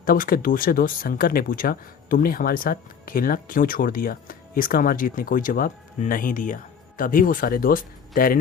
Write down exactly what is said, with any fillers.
तब उसके दूसरे दोस्त शंकर ने पूछा, तुमने हमारे साथ खेलना क्यों छोड़ दिया? इसका अमरजीत ने कोई जवाब नहीं दिया। तभी वो सारे दोस्त तैरने